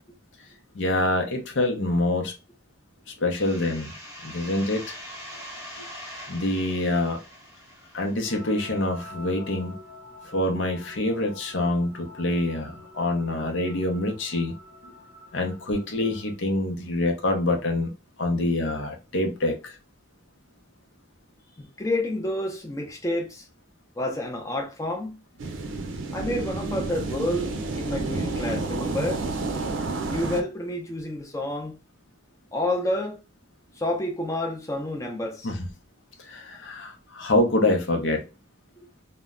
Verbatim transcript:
Yeah, it felt more s- special then, didn't it? The uh, anticipation of waiting for my favorite song to play uh, on uh, Radio Mirchi and quickly hitting the record button on the uh, tape deck. Creating those mixtapes was an art form. I made one of the girl in my music class. Remember, you helped me choosing the song, all the Sopi Kumar Sanu numbers. How could I forget?